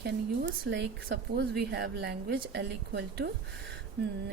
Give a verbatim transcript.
can use, like suppose we have language L equal to mm,